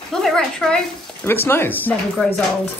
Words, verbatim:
A little bit retro. It looks nice. Never grows old.